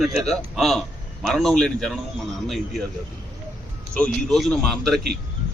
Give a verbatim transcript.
మరణం లేని జననం మన అన్న ఎన్టీఆర్ గారు. సో ఈ రోజున మా అందరికీ